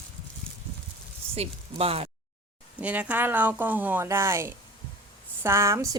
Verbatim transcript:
สิบบาทนี่นะคะเราก็ห่อได้สามสิบ